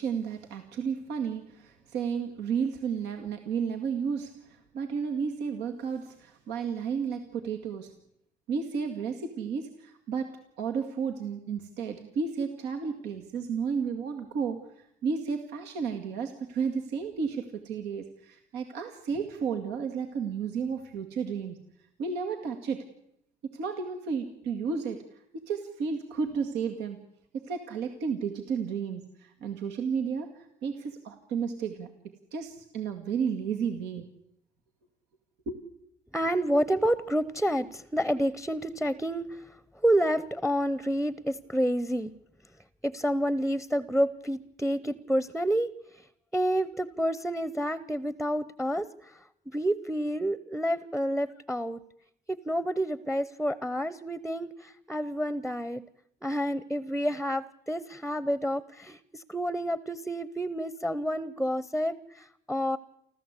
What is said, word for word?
that actually funny, saying reels will never we'll never use. But you know, we say workouts while lying like potatoes. We save recipes but order foods in- instead. We save travel places knowing we won't go. We save fashion ideas but wear the same t-shirt for three days. Like our saved folder is like a museum of future dreams. We'll never touch it. It's not even for you to use it. It just feels good to save them. It's like collecting digital dreams, and social media makes us optimistic. Right? It's just in a very lazy way. And what about group chats? The addiction to checking who left on read is crazy. If someone leaves the group, we take it personally. If the person is active without us, we feel left, uh, left out. If nobody replies for hours, we think everyone died. And if we have this habit of scrolling up to see if we miss someone gossip or